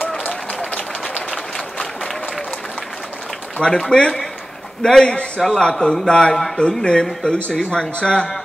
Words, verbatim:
Và được biết đây sẽ là tượng đài tưởng niệm tử sĩ Hoàng Sa